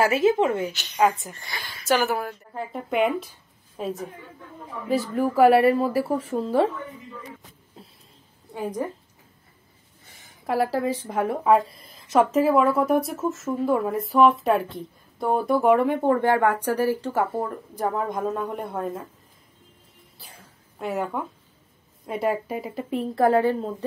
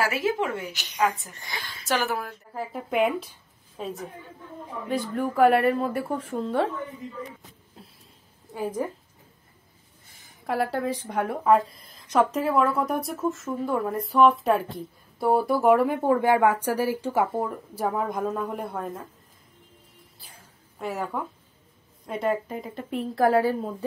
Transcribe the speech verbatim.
ছাদে গিয়ে পড়বে? আচ্ছা চলো তোমাদের দেখা একটা প্যান্ট, এই যে বেশ ব্লু কালারের মধ্যে খুব সুন্দর, এই যে কালারটা বেশ ভালো। আর সব থেকে বড় কথা হচ্ছে খুব সুন্দর, মানে সফট আর কি। তো তো গরমে পড়বে, আর বাচ্চাদের একটু কাপড় জামার ভালো না হলে হয় না। এই দেখো এটা একটা, এটা একটা পিঙ্ক কালারের মধ্যে